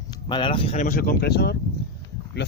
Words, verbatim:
Vale, ahora fijaremos el compresor. Lo